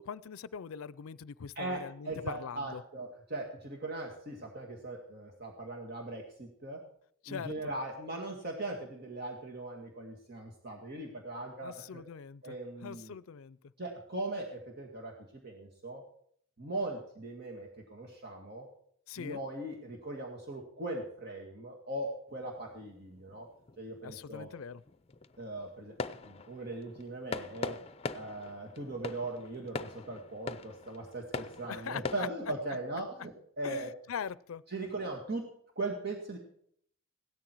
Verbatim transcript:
quanto ne sappiamo dell'argomento di cui stava Eh, realmente parlando? esatto. Cioè, ci ricordiamo sì, sappiamo che sta ehm, stava parlando della Brexit in Certo. generale, ma non sappiamo tutte delle altre domande quali siano state. Quindi poteva anche Assolutamente, ehm, assolutamente. cioè come effettivamente ora che ci penso, molti dei meme che conosciamo, Sì. noi ricordiamo solo quel frame o quella parte di video, no, cioè io È assolutamente penso, vero. uhm, per esempio uno degli ultimi meme ehm: "Tu dove dormi? Io dormo sotto al ponto." Sta "Ma stai scherzando?" Okay, no, ehm, Certo. ci ricordiamo tut quel pezzo di